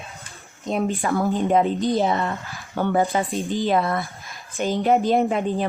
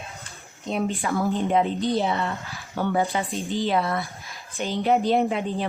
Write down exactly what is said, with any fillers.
yang bisa menghindari dia, membatasi dia, sehingga dia yang tadinya